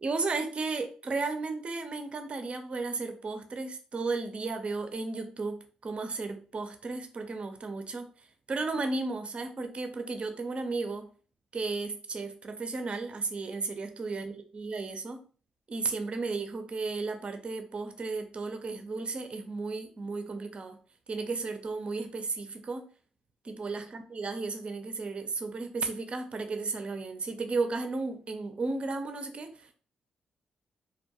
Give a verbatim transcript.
Y vos sabés que realmente me encantaría poder hacer postres. Todo el día veo en YouTube cómo hacer postres porque me gusta mucho. Pero no me animo, ¿sabes por qué? Porque yo tengo un amigo que es chef profesional, así en serio estudió en I G A y eso. Y siempre me dijo que la parte de postre, de todo lo que es dulce, es muy, muy complicado. Tiene que ser todo muy específico. Tipo, las cantidades y eso tienen que ser súper específicas para que te salga bien. Si te equivocas en un, en un gramo, no sé qué.